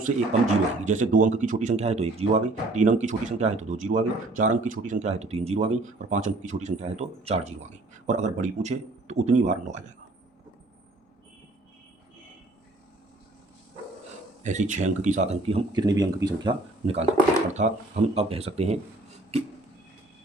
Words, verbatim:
से एक कम जीरो आएंगी। जैसे दो अंक की छोटी संख्या है तो एक जीरो आ गई, तीन अंक की छोटी संख्या है तो दो जीरो आ गई, चार अंक की छोटी संख्या है तो तीन जीरो आ गई, और पाँच अंक की छोटी संख्या है तो चार जीरो आ गई। और अगर बड़ी पूछे तो उतनी बार नौ आ जाएगा। ऐसी छः अंक की, सात अंक की, हम कितने भी अंक की संख्या निकाल सकते हैं। अर्थात हम अब कह सकते हैं कि